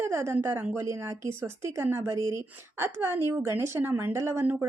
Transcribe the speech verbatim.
ಪುಟ್ಟದಾದಂಥ ರಂಗೋಲಿನ ಹಾಕಿ ಸ್ವಸ್ತಿಕನ್ನು ಬರೀರಿ. ಅಥವಾ ನೀವು ಗಣೇಶನ ಮಂಡಲವನ್ನು ಕೂಡ